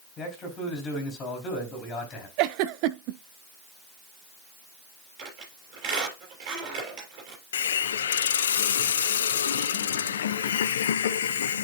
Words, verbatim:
The extra food is doing us all good, but we ought to have it.